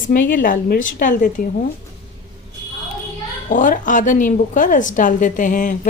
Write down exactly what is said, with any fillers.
इसमें ये लाल मिर्च डाल देती हूँ और आधा नींबू का रस डाल देते हैं।